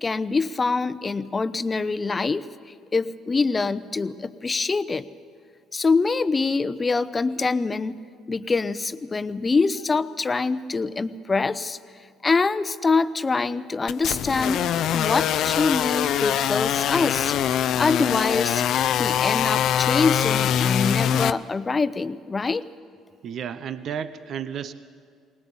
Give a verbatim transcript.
can be found in ordinary life if we learn to appreciate it. So maybe real contentment begins when we stop trying to impress and start trying to understand what truly fulfills us. Otherwise, we end up chasing and never arriving, right? Yeah, and that endless